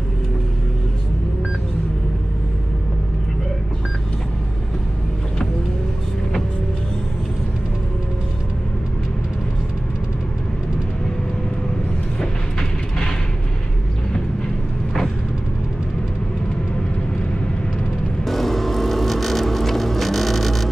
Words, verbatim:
(no speech)